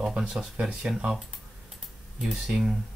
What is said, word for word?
open source version of using